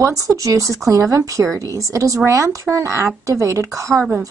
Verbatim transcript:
Once the juice is clean of impurities, it is ran through an activated carbon